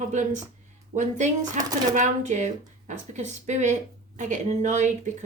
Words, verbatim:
problems. When things happen around you, that's because spirit are getting annoyed because